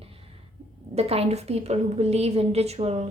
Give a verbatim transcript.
the kind of people who believe in ritual